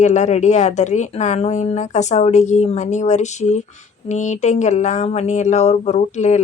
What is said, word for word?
ಎಲ್ಲ ರೆಡಿ ಆದರಿ. ನಾನು ಇನ್ನು ಕಸ ಹುಡುಗಿ ಮನೆ ಒರೆಸಿ ನೀಟಾಗೆಲ್ಲ ಮನೆ ಎಲ್ಲ ಅವ್ರು ಬರುಟ್ಲೆ